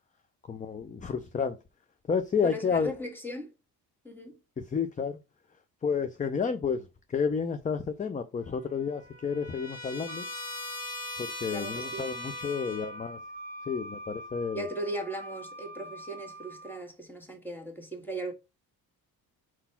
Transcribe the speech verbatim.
como frustrante. Entonces sí, hay Para hacer que... una al- reflexión. Ujú. Sí, sí, claro. Pues genial, pues qué bien ha estado este tema. Pues otro día, si quieres, seguimos hablando, porque Claro me que ha gustado sí. mucho y además, sí, me Y parece... otro día hablamos eh, profesiones frustradas que se nos han quedado, que siempre hay algo